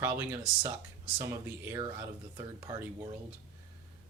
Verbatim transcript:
probably going to suck some of the air out of the third-party world.